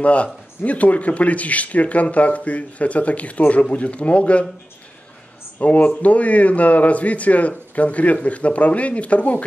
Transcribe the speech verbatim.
на не только политические контакты, хотя таких тоже будет много, вот, но и на развитие конкретных направлений в торговой